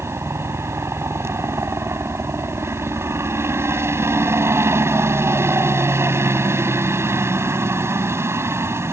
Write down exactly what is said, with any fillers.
(no speech)